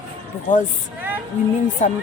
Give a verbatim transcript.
because we mean something.